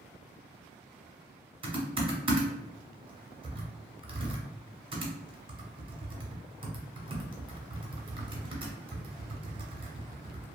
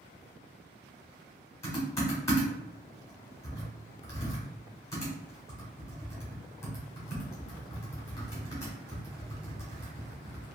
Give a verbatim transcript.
(no speech)